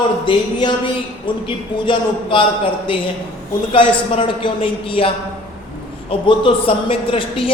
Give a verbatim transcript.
और देवियां भी उनकी पूजन उपकार करते हैं, उनका स्मरण क्यों नहीं किया? और वो तो सम्यक दृष्टि है।